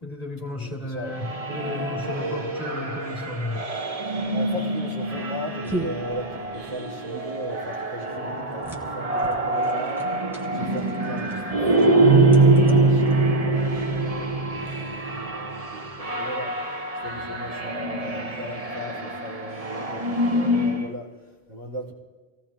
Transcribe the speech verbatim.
Vedetevi conoscere, vedetevi conoscere il top channel di questo momento. Ma infatti io mi sono fermato perché ho detto di fare il video, ho fatto cose che non mi